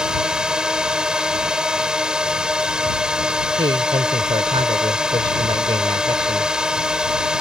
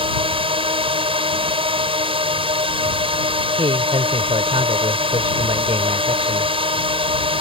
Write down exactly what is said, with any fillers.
Hey, thanks for your time that you have put in my game section.